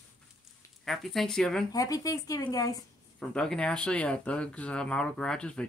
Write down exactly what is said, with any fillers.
Happy Thanksgiving. Happy Thanksgiving, guys. From Doug and Ashley at Doug's uh, Model Garages.